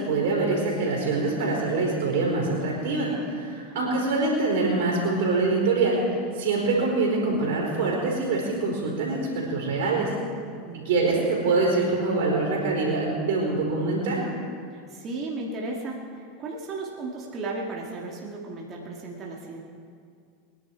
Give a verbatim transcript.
puede haber exageraciones para hacer la historia más atractiva. Aunque suelen tener más control editorial, siempre conviene comparar fuertes y ver si consultan expertos reales. Si quieres, te puedo decir cómo evaluar la calidad de un documental. Sí, me interesa. ¿Cuáles son los puntos clave para saber si un documental presenta la ciencia?